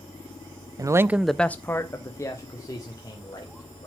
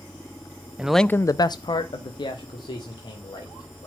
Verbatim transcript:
In Lincoln, the best part of the theatrical season came late.